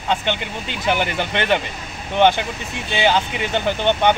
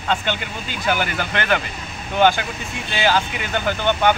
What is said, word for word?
আজকালকের মধ্যে ইনশাআল্লাহ রেজাল্ট হয়ে যাবে। তো আশা করতেছি যে আজকে রেজাল্ট হয়তো বা পাবে।